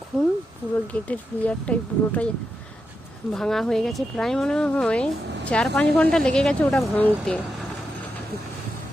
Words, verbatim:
দেখুন পুরো গেটের পিলারটাই পুরোটাই ভাঙা হয়ে গেছে, প্রায় মনে হয় চার পাঁচ ঘন্টা লেগে গেছে ওটা ভাঙতে।